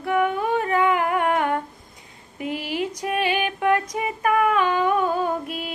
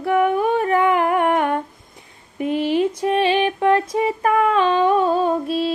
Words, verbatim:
गौरा पीछे पछताओगी।